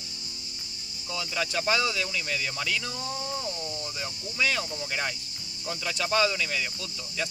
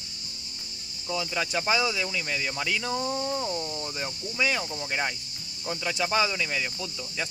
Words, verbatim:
Contrachapado de uno y medio, marino o de ocume o como queráis. Contrachapado de uno y medio, punto, ya está.